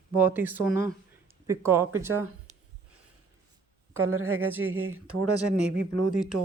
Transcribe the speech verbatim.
ਬਹੁਤ ਹੀ ਸੋਹਣਾ ਪਿਕੌਕ ਜਿਹਾ ਕਲਰ ਹੈਗਾ ਜੀ। ਇਹ ਥੋੜ੍ਹਾ ਜਿਹਾ ਨੇਵੀ ਬਲੂ ਦੀ ਟੋਨ